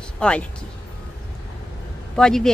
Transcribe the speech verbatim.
Olha aqui. Pode ver.